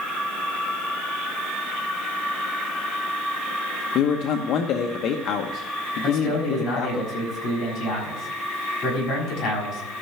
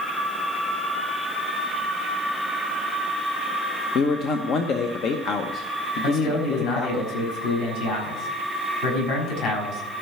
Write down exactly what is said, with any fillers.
We were to one day of eight hours. But still, he was not able to exclude Antiochus, for he burnt the towers